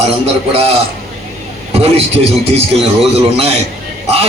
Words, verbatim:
వారందరూ కూడా police station తీసుకెళ్లిన రోజులు ఉన్నాయి. ఆ